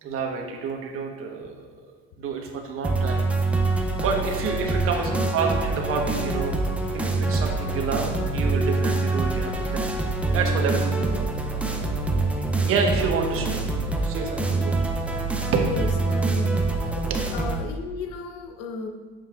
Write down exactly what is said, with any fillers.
Love it. You don't you don't uh, do it for the long time. But if you if it comes in the hobby, in the hobby, you know, if it's something you love, you will definitely do it. You know, that, that's what everyone. Yeah, if you want to say something. Yes, um, uh, you know, uh,